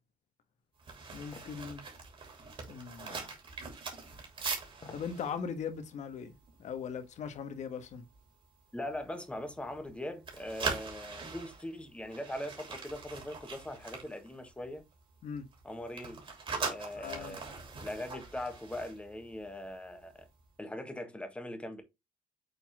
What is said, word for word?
ممكن. طب انت عمرو دياب بتسمع له ايه؟ او ولا بتسمعش عمرو دياب اصلا؟ لا لا بسمع بسمع عمرو دياب. آه في في يعني جت عليا فتره كده، فتره كده كنت بسمع الحاجات القديمه شويه. امم قمرين. آه الاغاني بتاعته بقى اللي هي آه، الحاجات اللي كانت في الافلام اللي كان